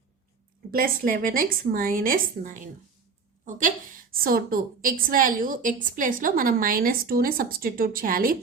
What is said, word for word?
plus eleven x minus nine. Okay, so two x value x place లో మనం minus two ని substitute చేయాలి.